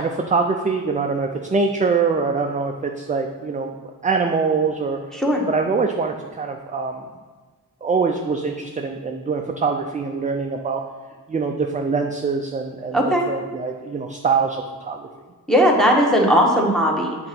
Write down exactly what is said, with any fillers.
photography, you know, I don't know if it's nature or I don't know if it's like, you know, animals or... Sure. But I've always wanted to kind of, um, always was interested in, in doing photography and learning about, you know, different lenses and, and okay. different, like, you know, styles of photography. Yeah, that is an awesome hobby.